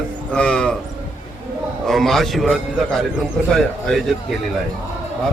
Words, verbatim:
महाशिवरात्रीचा कार्यक्रम कसा आयोजित केलेला आहे?